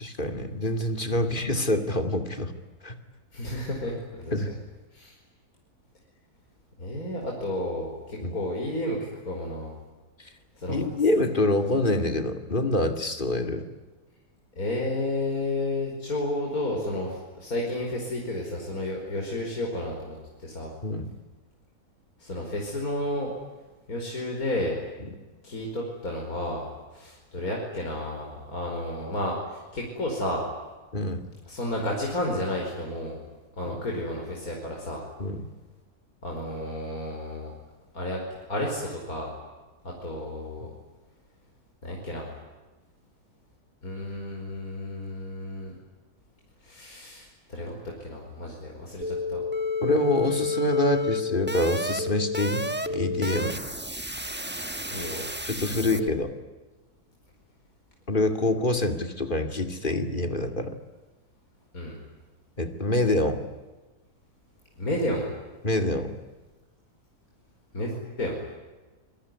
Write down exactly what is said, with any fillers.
確かにね、全然違うケースだと思うけど。確かに。えー、あと、結構 イーディーエム 聞くかもな。その、イーディーエム って俺わかんないんだけど、どんなアーティストがいる？えー、ちょうど、その、最近フェス行くでさ、そのよ予習しようかなと思っててさ、うん。そのフェスの予習で聞いとったのが、どれやっけな、あの、まあ、結構さ、うん。そんなガチファンじゃない人もあの来るようなフェスやからさ、うん。あのー、あれやっけアレッソとか、あと、なんやっけな、うーん、誰がおったっけな、マジで忘れちゃった。俺もおすすめのアーティストいるからおすすめしていい？ イーディーエム。いいよ。ちょっと古いけど。俺が高校生の時とかに聴いてた イーディーエム だから。うん。えっと、メデオン。メデオン。メデオン。メデオン。